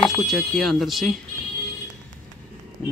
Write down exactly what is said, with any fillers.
इसको चेक किया अंदर से,